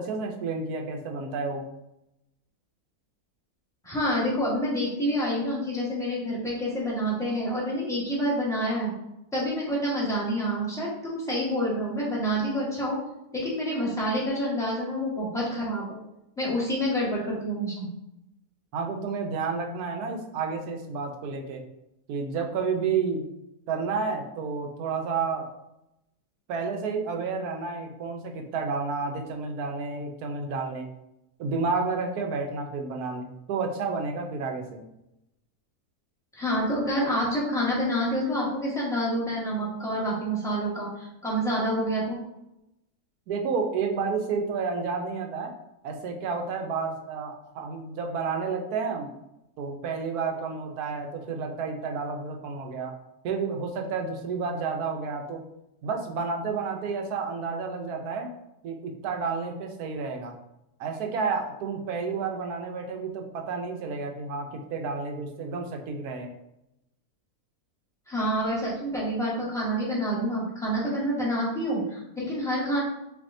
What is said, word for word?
अच्छे से एक्सप्लेन किया कैसे बनता है वो। हाँ देखो, अभी मैं देखती भी आई हूँ ना कि जैसे मेरे घर पे कैसे बनाते हैं, और मैंने एक ही बार बनाया है, तभी मेरे को इतना मजा नहीं आया। शायद तुम सही बोल रहे हो, मैं बनाती तो अच्छा हूँ, लेकिन मेरे मसाले का जो अंदाज है ना वो बहुत खराब है। मैं उसी में गड़बड़ करती हूँ हमेशा। हाँ तो तुम्हें ध्यान रखना है ना इस आगे से इस बात को लेके कि जब कभी भी करना है तो थोड़ा सा पहले से ही अवेयर रहना है कौन से कितना डालना, आधे चम्मच डालने हैं, एक चम्मच डालने हैं। तो दिमाग में रख के बैठना फिर बनाने तो अच्छा बनेगा फिर आगे से। हाँ तो अगर आप जब खाना बनाते हो तो आपको कैसे अंदाज होता है नमक का और बाकी मसालों का? कम ज्यादा हो गया तो? देखो एक बारिश से तो अंदाज नहीं आता है। ऐसे क्या होता है बार अ, हम जब बनाने लगते हैं हम तो पहली बार कम होता है तो फिर लगता है इतना डाला था तो कम हो गया। फिर हो सकता है दूसरी बार ज्यादा हो गया तो बस बनाते बनाते ही ऐसा अंदाजा लग जाता है कि इतना डालने पे सही रहेगा। ऐसे क्या है तुम पहली बार बनाने बैठोगी तो पता नहीं चलेगा कि हाँ कितने डालने जो उससे एकदम सटीक रहे। हाँ, मैं सच में पहली बार तो खाना नहीं बना रही हूँ। खाना तो बन मैं बनाती हूँ, लेकिन हर खाना